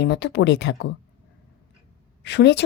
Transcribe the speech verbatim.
মতো পড়ে থাকো। শুনেছ